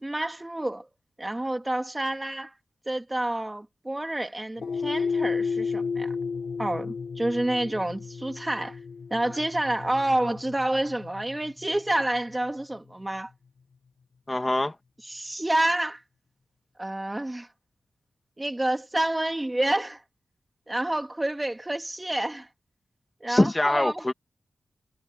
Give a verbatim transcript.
mushroom，然后到沙拉，再到 border and planter 是什么呀？哦，就是那种蔬菜。然后接下来，哦，我知道为什么了，因为接下来你知道是什么吗？嗯哼，虾，呃，那个三文鱼，然后魁北克蟹，然后虾还有魁